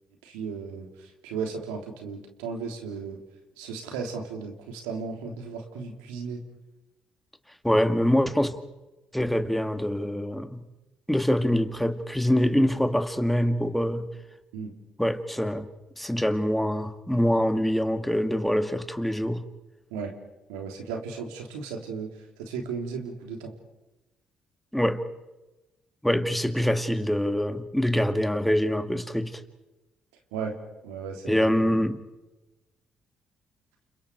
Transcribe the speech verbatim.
Et puis, heu, puis ouais, ça peut un peu te te t'enlever ce ce stress un peu de constamment devoir cui cuisiner. Ouais, mais moi je pense ça irait bien de de faire du meal prep, cuisiner une fois par semaine pour, heu Mmh. ouais, ça c'est déjà moins moins ennuyant que de devoir le faire tous les jours. Ouais, ouais, ouais, c'est clair. Puis sur surtout que ça te ça te fait économiser beaucoup de temps. Ouais. Ouais, et puis c'est plus facile de de garder un régime un peu strict. Ouais, ouais, ouais, c'est Et vrai. hem